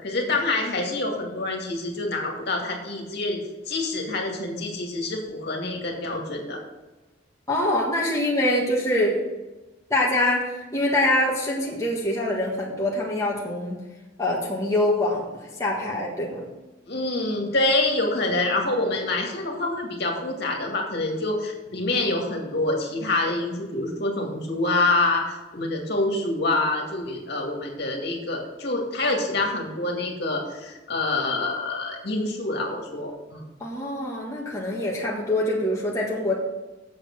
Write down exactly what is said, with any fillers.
可是当然还是有很多人其实就拿不到他第一志愿，即使他的成绩其实是符合那个标准的。哦，那是因为就是大家，因为大家申请这个学校的人很多，他们要从呃从优往下排，对吗？嗯，对，有可能。然后我们马来西亚的话会比较复杂的话，可能就里面有很多其他的因素，比如说种族啊，我们的州属啊，就呃我们的那个，就还有其他很多那个呃因素啦。我说，嗯。哦，那可能也差不多。就比如说在中国